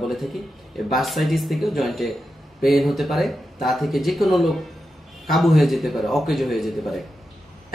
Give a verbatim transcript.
বলে থাকি। বার্সাইটিস থেকেও জয়েন্টে পেইন হতে পারে, তা থেকে যে কোনো লোক কাবু হয়ে যেতে পারে, অকেজো হয়ে যেতে পারে।